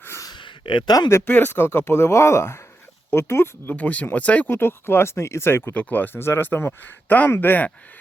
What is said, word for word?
Там, де пирскалка поливала, отут, допустимо, оцей куток класний і цей куток класний. Зараз там, там де